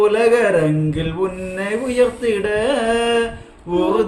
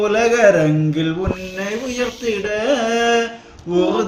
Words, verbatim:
உலகரங்கில் உன்னை உயர்த்திட